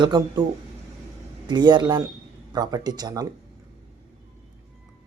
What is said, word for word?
Welcome to clear land property channel.